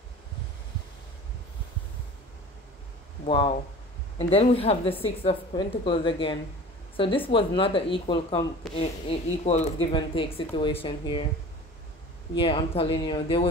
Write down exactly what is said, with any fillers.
Wow. And then we have the Six of Pentacles again. So this was not an equal com equal give and take situation here. Yeah, I'm telling you, there was